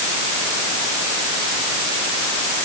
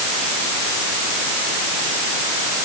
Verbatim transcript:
(no speech)